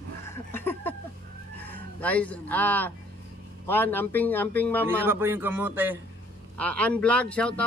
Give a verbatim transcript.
Guys, ah, uh, pan, amping, amping mama. Pwede ba po yung kamote? Uh, unvlog, shout out.